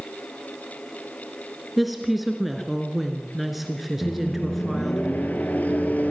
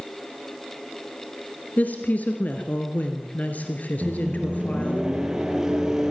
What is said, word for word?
This piece of metal, when nicely fitted into a file